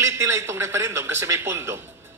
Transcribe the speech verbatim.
nila itong referendum kasi may pondo.